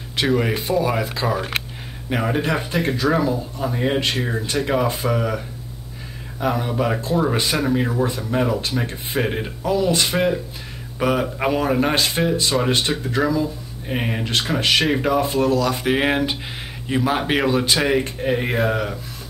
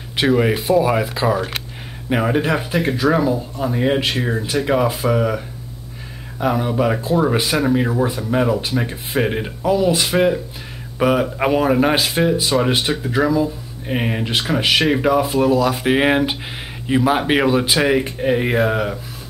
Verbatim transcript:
to a full height card. Now I did have to take a Dremel on the edge here and take off uh, I don't know, about a quarter of a centimeter worth of metal to make it fit. It almost fit, but I wanted a nice fit, so I just took the Dremel and just kind of shaved off a little off the end. You might be able to take a uh,